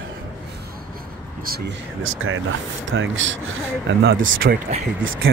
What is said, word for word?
You see this kind of things, and now the straight ahead is